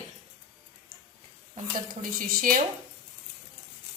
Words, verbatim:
नंतर थोडीशी शेव,